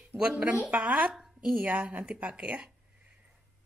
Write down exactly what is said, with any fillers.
Buat berempat. Iya, nanti pakai ya.